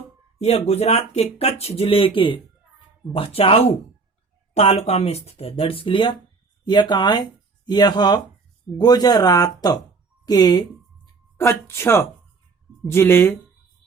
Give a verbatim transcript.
यह गुजरात के कच्छ जिले के भचाऊ तालुका में स्थित है। That is clear. यह कहाँ है? यह गुजरात के कच्छ जिले